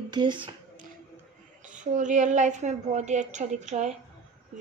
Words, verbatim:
This so real life में बहुत ही अच्छा दिख रहा है।